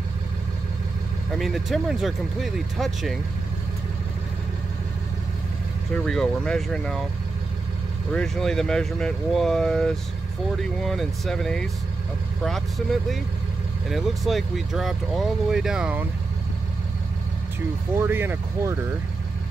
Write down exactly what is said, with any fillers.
I mean, the timbrins are completely touching. So here we go, we're measuring now. Originally the measurement was forty-one and seven eighths approximately, and it looks like we dropped all the way down to forty and a quarter.